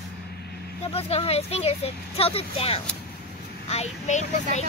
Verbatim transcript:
Bubba's gonna hurt his finger, so tilt it down. I made a mistake.